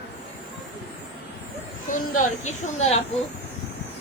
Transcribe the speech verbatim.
সুন্দর, কি সুন্দর আপু।